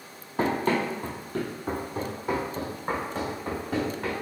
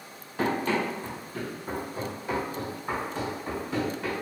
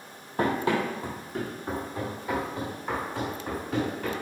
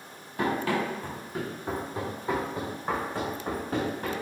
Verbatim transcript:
(no speech)